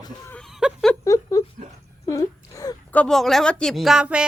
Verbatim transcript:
ก็บอกแล้วว่าจิบกาแฟ